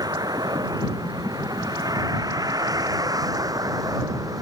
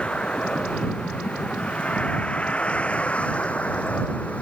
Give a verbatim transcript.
(no speech)